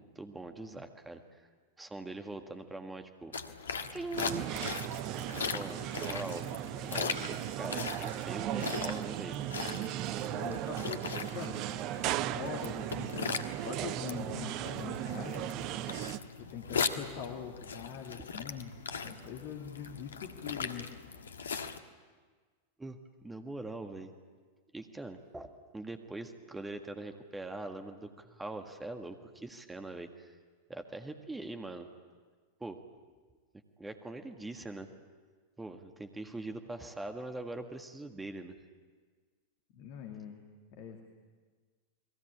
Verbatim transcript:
Muito bom de usar, cara. O som dele voltando pra mão é tipo. Plim! Pô, uau. Cara, quem fez um áudio dele? Eu tenho que acessar o cara, assim, coisa de estrutura, né? Na moral, velho. E, cara, depois, quando ele tenta recuperar a lâmina do carro, você é louco, que cena, velho. Eu até arrepiei, mano. Pô, é como ele disse, né? Pô, eu tentei fugir do passado, mas agora eu preciso dele, né? Não é. É.